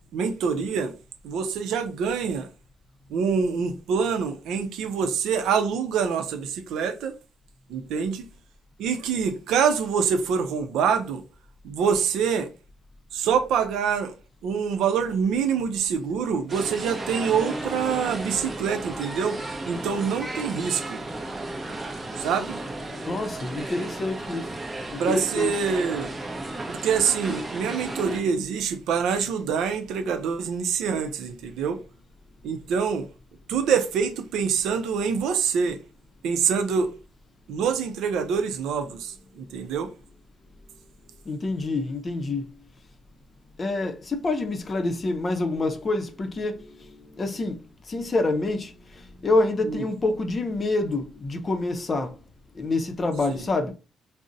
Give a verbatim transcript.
mentoria, você já ganha um, um plano em que você aluga a nossa bicicleta, entende? E que caso você for roubado, você só pagar um valor mínimo de seguro, você já tem outra bicicleta, entendeu? Então não tem risco, sabe? Nossa, interessante isso. Pra ser... Porque assim, minha mentoria existe para ajudar entregadores iniciantes, entendeu? Então, tudo é feito pensando em você, pensando nos entregadores novos, entendeu? Entendi, entendi. É, você pode me esclarecer mais algumas coisas? Porque, assim, sinceramente, eu ainda tenho um pouco de medo de começar nesse trabalho, sabe?